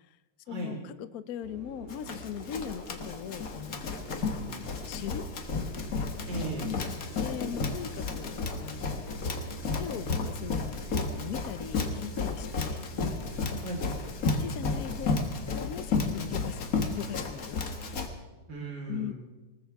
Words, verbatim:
その、はい。書くことよりも、まずその分野のことを知る。ええ。で、もうとにかく、あの、手をまず、なんか見たり聞いたりして、はい。手じゃない方の手も先に動かす動かしてみる。うーうん。ん。